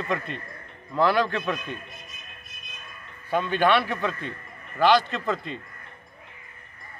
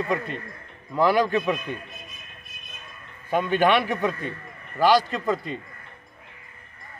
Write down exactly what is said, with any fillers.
प्रति, मानव के प्रति, संविधान के प्रति, राष्ट्र के प्रति